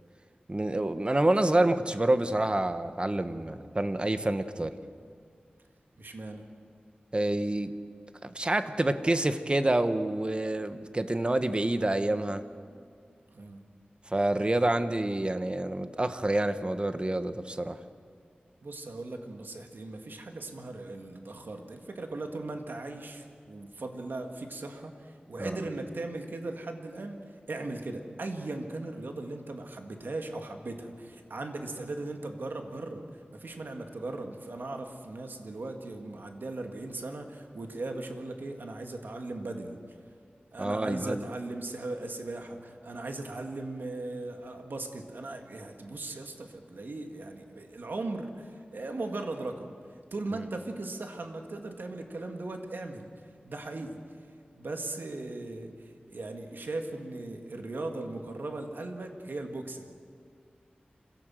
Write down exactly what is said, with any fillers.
من انا وانا صغير ما كنتش بروح بصراحه اتعلم فن، اي فن قتالي. اشمعنى؟ إيه، مش عارف، كنت بتكسف كده، وكانت النوادي بعيده ايامها. فالرياضه عندي يعني انا متاخر يعني في موضوع الرياضه ده بصراحه. بص اقول لك نصيحتي، مفيش حاجه اسمها ر- اللي اتاخرت. الفكره كلها طول ما انت عايش وبفضل الله فيك صحه وقادر اه. انك تعمل كده لحد الان، اعمل كده ايا كان الرياضه اللي انت ما حبيتهاش او حبيتها. عندك استعداد ان انت تجرب، جرب. مفيش مانع انك تجرب. انا اعرف ناس دلوقتي معديه ال اربعين سنه وتلاقيها يا باشا بيقول لك ايه، انا عايز اتعلم بدل، انا اه عايز البدل. اتعلم سبا- سباحه، انا عايز اتعلم آه، باسكت. انا يعني تبص يا اسطى فتلاقيه يعني العمر آه، مجرد رقم. طول ما انت فيك الصحه انك تقدر تعمل الكلام دوت اعمل. ده حقيقي. بس آه، يعني شايف ان الرياضه المقربه لقلبك هي البوكسنج.